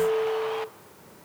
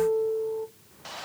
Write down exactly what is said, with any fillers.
(no speech)